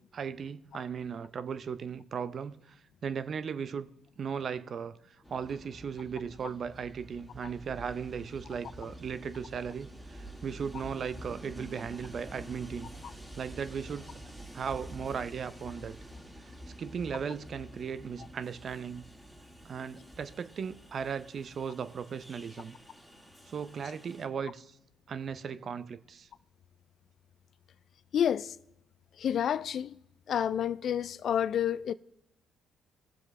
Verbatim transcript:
I T, I mean uh, troubleshooting problems, then definitely we should know like uh, all these issues will be resolved by I T team. And if you are having the issues like uh, related to salary, we should know like uh, it will be handled by admin team. Like that, we should have more idea upon that. Skipping levels can create misunderstanding, and respecting hierarchy shows the professionalism. So clarity avoids unnecessary conflicts. Yes, hierarchy uh, maintains order. It